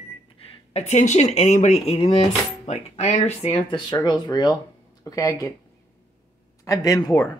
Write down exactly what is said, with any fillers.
Attention, anybody eating this, like, I understand if the struggle is real. Okay, I get it. I've been poor.